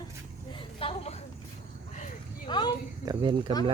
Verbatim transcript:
ตะเวนกำลัง